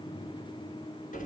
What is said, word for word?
(no speech)